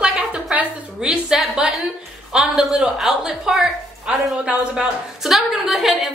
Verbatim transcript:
Like I have to press this reset button on the little outlet part. I don't know what that was about. So then we're gonna go ahead and